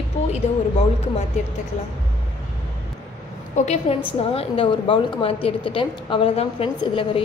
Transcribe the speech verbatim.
இப்போது இதை ஒரு பவுலுக்கு மாற்றி எடுத்துக்கலாம். ஓகே ஃப்ரெண்ட்ஸ், நான் இந்த ஒரு பவுலுக்கு மாற்றி எடுத்துட்டேன். அவ்வளோதான் ஃப்ரெண்ட்ஸ். இதில் ஒரு